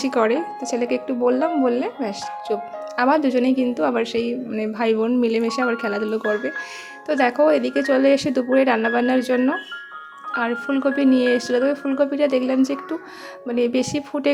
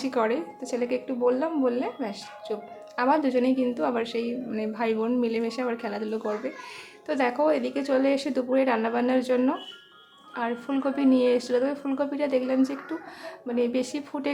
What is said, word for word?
করে, তো ছেলেকে একটু বললাম, বললে ব্যাস চুপ। আবার দুজনেই কিন্তু আবার সেই মানে ভাই বোন মিলেমিশে আবার খেলাধুলো করবে। তো দেখো এদিকে চলে এসে দুপুরে রান্নাবান্নার জন্য আর ফুলকপি নিয়ে এসেছিলো, তবে ফুলকপিটা দেখলাম যে একটু মানে বেশি ফুটে